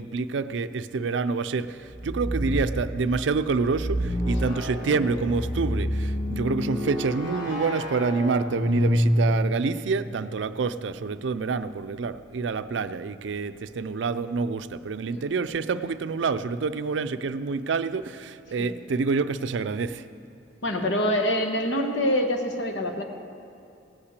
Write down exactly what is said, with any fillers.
Implica que este verano va a ser, yo creo que diría hasta demasiado caluroso, y tanto septiembre como octubre yo creo que son fechas muy, muy buenas para animarte a venir a visitar Galicia, tanto la costa, sobre todo en verano, porque claro, ir a la playa y que te esté nublado no gusta, pero en el interior si está un poquito nublado, sobre todo aquí en Ourense que es muy cálido, eh, te digo yo que hasta se agradece. Bueno, pero en el norte ya se sabe que a la playa